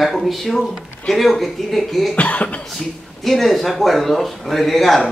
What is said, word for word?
La comisión creo que tiene que, si tiene desacuerdos, relegar